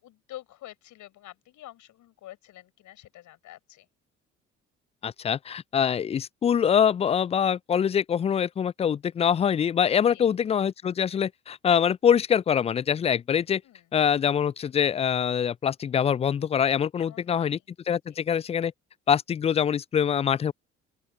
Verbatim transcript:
উদ্যোগ হয়েছিল এবং আপনি কি অংশগ্রহণ করেছিলেন কিনা সেটা জানতে চাচ্ছি? আচ্ছা। আ স্কুল আ বা বা কলেজে কখনো এরকম একটা উদ্যোগ নেওয়া হয়নি বা এমন জি। একটা উদ্যোগ নেওয়া হয়েছিল যে আসলে আ মানে পরিষ্কার করা মানে যে আসলে একবারেই যে হুম। আ যেমন হচ্ছে যে আ প্লাস্টিক ব্যবহার বন্ধ করা এমন কোন এমন উদ্যোগ নেওয়া করা হয়নি। হয়নি। কিন্তু দেখা যাচ্ছে জি। যেখানে সেখানে প্লাস্টিক গুলো যেমন স্কুলের মা মাঠে